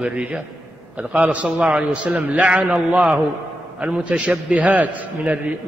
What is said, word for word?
بالرجال. قد قال صلى الله عليه وسلم: لعن الله المتشبهات من الرجال